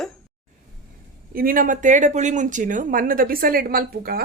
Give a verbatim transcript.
ಇನಿ ನಮ್ಮ ತೇಡೆ ಪುಳಿ ಮುಂಚಿನ ಮನ್ನದ ಬಿಸಲೆಡ್ ಮಲ್ಪುಗ